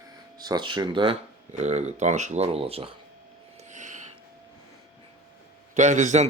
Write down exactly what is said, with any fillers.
satışında e, danışıqlar olacaq. Dəhlizdən